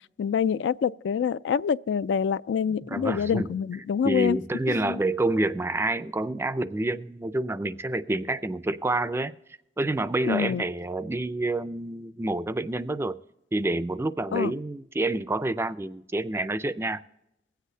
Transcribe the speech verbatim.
Mình mang những áp lực, nghĩa là áp lực, ờ, đè nặng lên những À, người vâng. gia đình của mình, đúng không em? Thì tất nhiên là về công việc mà ai cũng có những áp lực riêng, nói chung là mình sẽ phải tìm cách để mà vượt qua thôi ấy. Ơ, nhưng mà bây giờ em Ừm. phải, ờ, đi, ưm, mổ cho bệnh nhân mất rồi, thì để một lúc nào đấy Ờ. chị em mình có thời gian thì chị em mình lại nói chuyện nha.